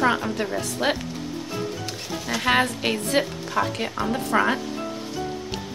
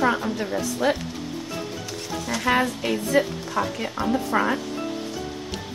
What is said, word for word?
front of the wristlet. It has a zip pocket on the front.